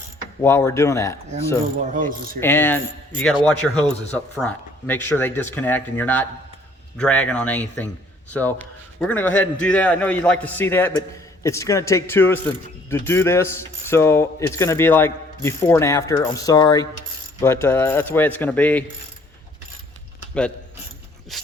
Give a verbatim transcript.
while we're doing that. And so, we our hoses here. And too. You got to watch your hoses up front. Make sure they disconnect and you're not dragging on anything. So we're going to go ahead and do that. I know you'd like to see that, but it's going to take two of us to, to do this. So it's going to be like before and after. I'm sorry, but uh, that's the way it's going to be. But